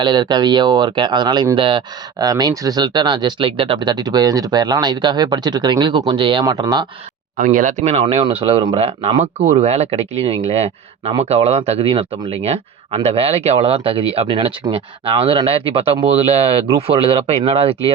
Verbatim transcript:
வேலையில் இருக்கேன், விஏஓ இருக்கேன், அதனால் இந்த மெயின்ஸ் ரிசல்ட்டை நான் ஜஸ்ட் லைக் தட் அப்படி தட்டிட்டு போய் எழுந்துட்டு போயிடலாம். நான் இதுக்காகவே படிச்சுட்டு இருக்கிறவங்களுக்கு கொஞ்சம் ஏமாற்றம் தான். அவங்க எல்லாத்தையுமே நான் ஒன்றே ஒன்று சொல்ல விரும்புகிறேன். நமக்கு ஒரு வேலை கிடைக்கலன்னு வைங்களேன், நமக்கு அவ்வளோதான் தகுதின்னு அர்த்தம் இல்லைங்க. அந்த வேலைக்கு அவ்வளோதான் தகுதி அப்படி நினச்சிக்கோங்க. நான் வந்து ரெண்டாயிரத்தி பத்தொம்போதில் குரூப் ஃபோர் எழுதுகிறப்ப என்னடா அது கிளியர்